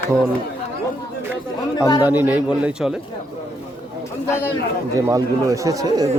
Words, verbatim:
এখন আমদানি নেই বললেই চলে, যে মালগুলো এসেছে